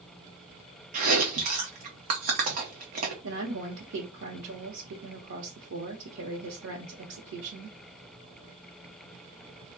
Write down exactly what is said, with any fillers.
Then I'm going to peek, cried Joel, speeding across the floor to carry his threat into execution.